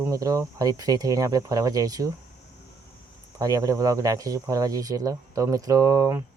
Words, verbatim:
મિત્રો ફરી ફ્રી થઈને આપણે ફરવા જઈશું, ફરી આપણે વ્લોગ રાખીશું ફરવા જઈશું એટલે. તો મિત્રો